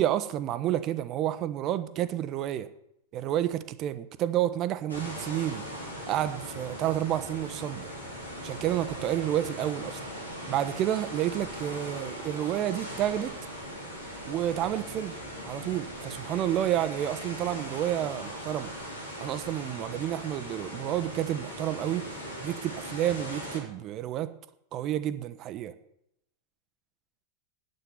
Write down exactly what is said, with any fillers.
هي اصلا معموله كده، ما هو احمد مراد كاتب الروايه، الروايه دي كانت كتاب، والكتاب دوت نجح لمده سنين، قعد في ثلاث اربع سنين متصدر. عشان كده انا كنت قاري الروايه في الاول اصلا. بعد كده لقيت لك آه، الروايه دي اتاخدت واتعملت فيلم على طول. فسبحان الله يعني، هي اصلا طالعه من روايه محترمه. انا اصلا من معجبين احمد مراد، وكاتب محترم قوي، بيكتب افلام وبيكتب روايات قويه جدا الحقيقه.